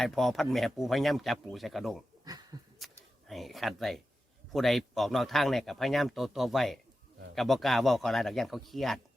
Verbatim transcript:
ไอพอพันแม่ปูพยายามจับปูใส่กระดงให้คัดไว้ผู้ใดออกนอกทางเนี่ยกับพยายามโตโตไว้กับบกาว่าขอรายดอกย่างเขาเครียด